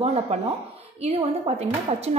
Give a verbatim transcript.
வாழைப்பழம் இது வந்து பார்த்திங்கன்னா பச்சை